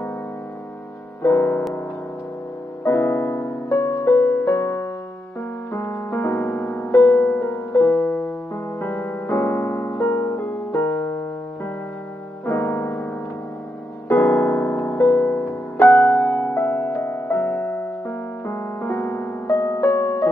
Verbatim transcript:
(no speech)